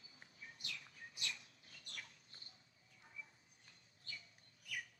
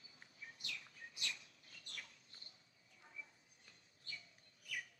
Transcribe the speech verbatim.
(no speech)